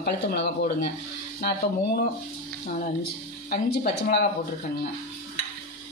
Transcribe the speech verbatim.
கழுத்து மிளகா போடுங்க. நான் இப்போ மூணு நாலு அஞ்சு அஞ்சு பச்சை மிளகா போட்டிருக்கேனுங்க.